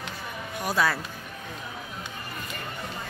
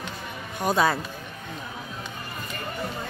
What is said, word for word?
Hold on.